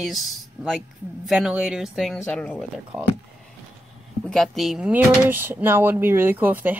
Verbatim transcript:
these like ventilator things. I don't know what they're called. We got the mirrors. Now, it would be really cool if they